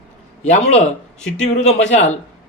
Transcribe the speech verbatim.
यामुळं शिट्टी विरुद्ध मशाल